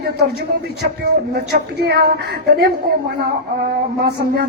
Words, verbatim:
जो तर्जुमो बि छपियो न छपिजे हा तॾहिं बि को माना मां सम्झां